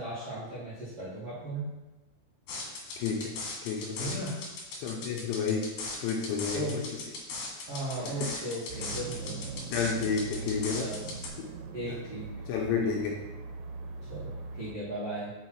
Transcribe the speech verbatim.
आज शाम तक मैसेज कर दूंगा आपको मैं। ठीक ठीक है ना, चलते फिर भाई ट्वीट हो जाएगा। हाँ ओके ओके चल ठीक है ठीक है ठीक ठीक चल फिर ठीक है चलो ठीक है बाय बाय।